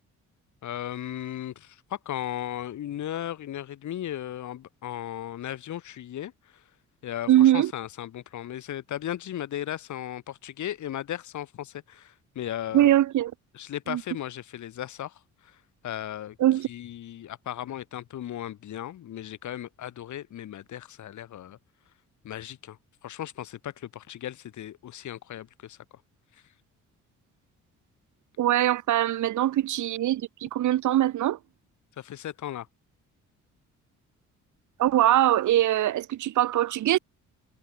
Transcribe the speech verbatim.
Euh, je crois qu'en une heure, une heure et demie euh, en, en avion, je suis y ai. Et euh, franchement, Mhm. c'est un, c'est un bon plan. Mais c'est- t'as bien dit, Madeira, c'est en portugais et Madère, c'est en français. Mais euh, Oui, ok. je l'ai pas fait, moi, j'ai fait les Açores, euh, Ok. qui apparemment est un peu moins bien, mais j'ai quand même adoré. Mais Madère, ça a l'air euh, magique, hein. Franchement, je pensais pas que le Portugal, c'était aussi incroyable que ça, quoi. Ouais, enfin, maintenant que tu y es, depuis combien de temps maintenant? Ça fait sept ans là. Oh, waouh! Et euh, est-ce que tu parles portugais?